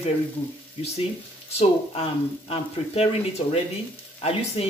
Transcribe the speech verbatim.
very good. You see, so um, I'm preparing it already. Are you seeing?